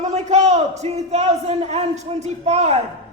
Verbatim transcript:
Card two thousand twenty-five.